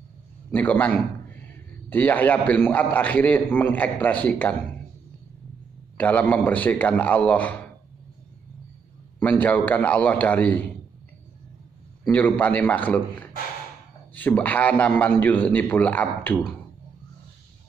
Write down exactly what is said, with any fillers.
Niku mang di Yahya bil Mu'ad akhirnya mengekspresikan dalam membersihkan Allah, menjauhkan Allah dari nyerupani makhluk. Subhana man yuznibul abdu,